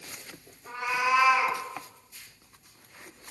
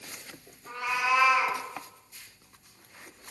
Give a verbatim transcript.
(no speech)